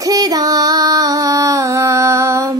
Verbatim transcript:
T-Dom.